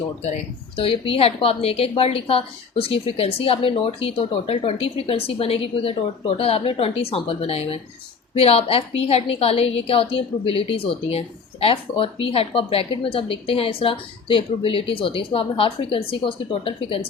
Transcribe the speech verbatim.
Note करें। तो ये पी हैट को आपने एक एक बार लिखा, उसकी फ्रीक्वेंसी आपने नोट की, तो टोटल ट्वेंटी फ्रीक्वेंसी बनेगी क्योंकि टो, टोटल आपने ट्वेंटी सैम्पल बनाए हुए हैं। फिर आप एफ पी हैट निकालें। ये क्या होती हैं? प्रोबेबिलिटीज़ होती हैं। एफ़ और पी हैट को आप ब्रैकेट में जब लिखते हैं इस तरह, तो ये प्रोबेबिलिटीज़ होती हैं। इसमें आपने हर फ्रीक्वेंसी को उसकी टोटल फ्रीक्वेंसी